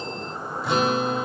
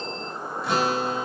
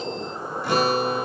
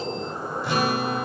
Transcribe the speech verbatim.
(no speech)